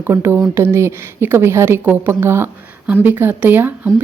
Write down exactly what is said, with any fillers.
అనుకుంటూ ఉంటుంది. ఇక విహారీ కోపంగా అంబిక అత్తయ్య అంబి